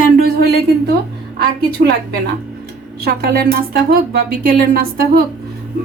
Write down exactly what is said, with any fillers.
sandwich হইলে কিন্তু আর কিছু লাগবে না, সকালের নাস্তা হোক বা বিকেলের নাস্তা হোক